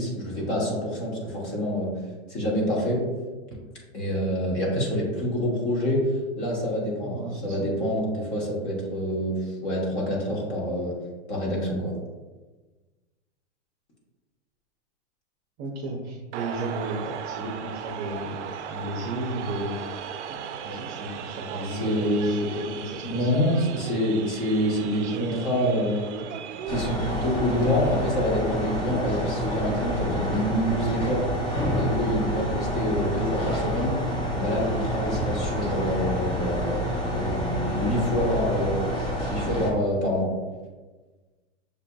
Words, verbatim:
Je le fais pas à cent pour cent parce que forcément, euh, c'est jamais parfait. Et, euh, et après, sur les plus gros projets, là, ça va dépendre. Ça va dépendre. Des fois, ça peut être euh, ouais, trois quatre heures par, euh, par rédaction, quoi. Ok. Et genre, euh, t'as- c'est des contrats de, de jour, de, c'est c'est des contrats par mois, C'est... c'est quel type de Non, c'est contrat? c'est- c'est- c'est des contrats euh, qui sont plutôt cohérents. Après, ça va dépendre des clients. Par exemple, si par exemple, tu as besoin d'une newsletter et qu'il doit poster euh, deux fois par semaine, bah là, le contrat il sera sur euh, huit fois, euh, huit fois par, par mois.